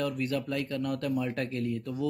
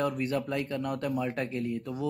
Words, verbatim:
और visa apply करना होता है माल्टा के लिए, तो वो